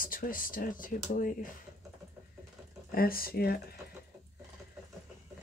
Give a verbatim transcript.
twist, I do believe. S, yeah.